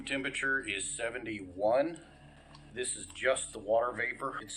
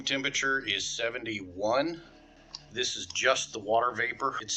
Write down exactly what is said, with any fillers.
Temperature is seventy-one. This is just the water vapor. It's